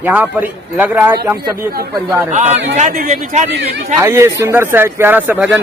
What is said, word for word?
यहाँ पर लग रहा है कि हम सभी एक ही परिवार है। बिछा दीजिए बिछा दीजिए। आइए सुंदर सा एक प्यारा सा भजन